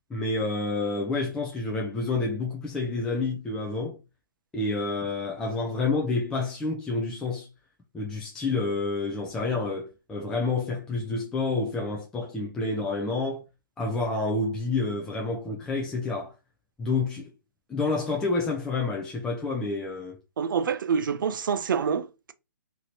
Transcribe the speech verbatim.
Mais euh, ouais, je pense que j'aurais besoin d'être beaucoup plus avec des amis qu'avant et euh, avoir vraiment des passions qui ont du sens. Euh, du style, euh, j'en sais rien, euh, euh, vraiment faire plus de sport ou faire un sport qui me plaît énormément, avoir un hobby euh, vraiment concret, et cetera. Donc, dans l'instant T, ouais, ça me ferait mal. Je sais pas toi, mais euh, En, en fait, euh, je pense sincèrement.